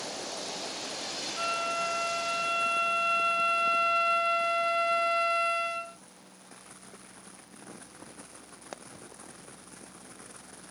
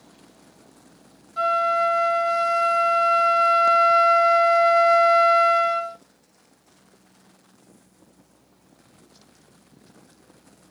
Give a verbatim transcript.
(no speech)